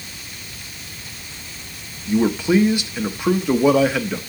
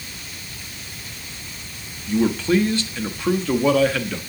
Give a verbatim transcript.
You were pleased and approved of what I had done.